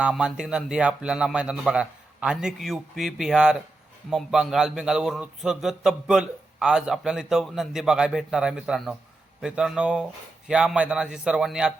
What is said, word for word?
नामांतिक नंदी आपल्याला मैदानात बघा. अनेक यू पी बिहार मग बंगाल बेंगालवरून सगळं तब्बल आज आपल्याला इथं नंदी बघायला भेटणार आहे मित्रांनो. मित्रांनो ह्या मैदानाची सर्वांनी